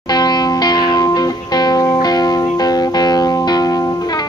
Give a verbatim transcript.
(no speech)